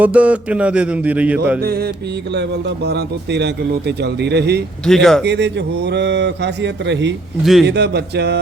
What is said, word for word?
ਦੁੱਧ ਕਿੰਨਾ ਦੇ ਦਿੰਦੀ ਰਹੀ ਹੈ ਤਾਜੀ? ਦੁੱਧ ਇਹ ਪੀਕ ਲੈਵਲ ਦਾ ਬਾਰਾਂ ਤੋਂ ਤੇਰਾਂ ਕਿਲੋ ਤੇ ਚੱਲਦੀ ਰਹੀ। ਠੀਕ ਆ। ਇਹਦੇ ਚ ਹੋਰ ਖਾਸੀਅਤ ਰਹੀ, ਇਹਦਾ ਬੱਚਾ